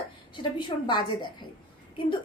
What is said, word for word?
সেটা ভীষণ বাজে দেখায়। কিন্তু